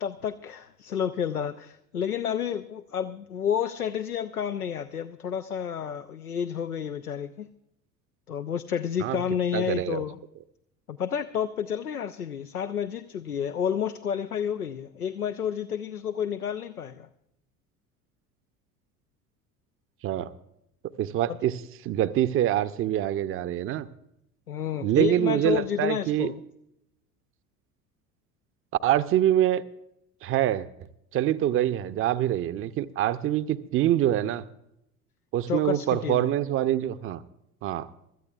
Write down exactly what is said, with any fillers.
तब तक स्लो खेलता रहा। लेकिन अभी अब वो स्ट्रेटेजी अब काम नहीं आती, अब थोड़ा सा एज हो गई है बेचारे की, तो अब वो स्ट्रेटेजी हाँ काम नहीं कितना है। तो करेगा। अब पता है टॉप पे चल रही है आरसीबी, सात मैच जीत चुकी है, ऑलमोस्ट क्वालिफाई हो गई है, एक मैच और जीतेगी किसको कोई निकाल नहीं पाएगा। हाँ, तो इस बार पत- इस गति से आरसीबी आगे जा रही है ना। हम्म एक लेकिन मैच मुझे और लगता जीतना है है कि इसको। आरसीबी में है, चली तो गई है, जा भी रही है, लेकिन आरसीबी की टीम जो है ना, उसमें वो चौकर्स की टीम है। परफॉर्मेंस वाली जो, हाँ हाँ,